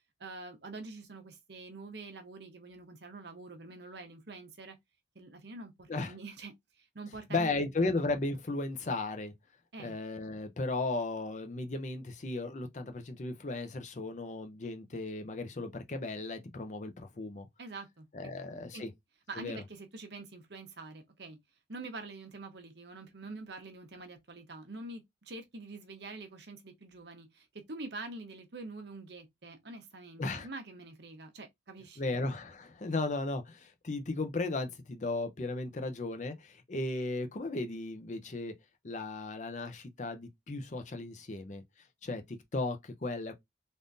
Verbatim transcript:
Uhm, ad oggi ci sono queste nuove lavori che vogliono considerarlo lavoro, per me non lo è l'influencer, che alla fine non porta nie ceh non porta nie Beh, in teoria dovrebbe influenzare, Eh. ehm, però mediamente sì, o l'ottanta per cento di influencer sono gente magari solo perché è bella e ti promuove il profumo. Esatto. Ehm, Quindi sì, ma sì è anche vero. perché se tu ci pensi influenzare, okay, non mi parli di un tema politico, non p non mi parli di un tema di attualità, non mi cerchi di risvegliare le coscienze dei più giovani, che tu mi parli delle tue nuove unghiette, onestamente, ma che me ne frega, ceh capisci? Vero. No, no, no, ti ti comprendo, anzi ti do pienamente ragione. E come vedi invece la la nascita di più social insieme? ceh TikTok, quelle